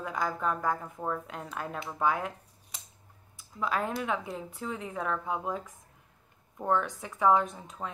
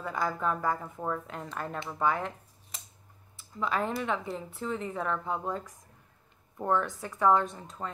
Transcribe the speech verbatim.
that I've gone back and forth and I never buy it. But I ended up getting two of these at our Publix for six dollars and twenty